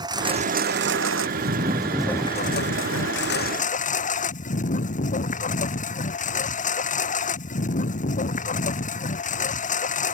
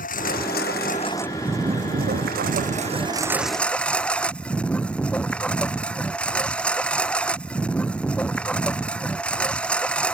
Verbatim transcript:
(no speech)